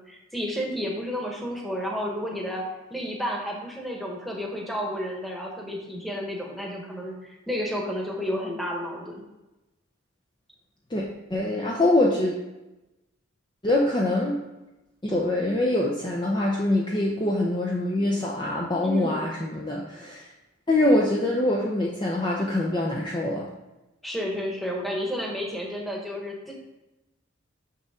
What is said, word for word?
自己身体也不是那么舒服，然后如果你的另一半还不是那种特别会照顾人的，然后特别体贴的那种，那就可能那个时候可能就会有很大的矛盾。对，对，然后我觉得可能无所谓，因为有钱的话，就是你可以雇很多什么月嫂啊、保姆啊什么的。但是我觉得，如果说没钱的话，就可能比较难受了。是是是，我感觉现在没钱真的就是这